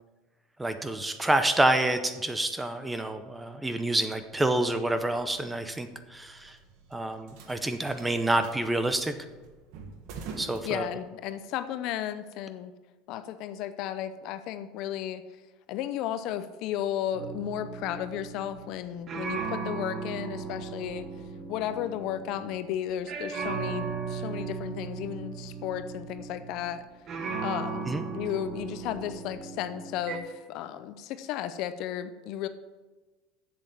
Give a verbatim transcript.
like those crash diets, and just uh, you know, uh, even using like pills or whatever else. And I think um, I think that may not be realistic. So if, uh, Yeah, and, and supplements and lots of things like that. I I think really I think you also feel more proud of yourself when when you put the work in, especially whatever the workout may be. There's there's so many so many different things, even sports and things like that. Um, mhm. you you just have this like sense of um, success after you really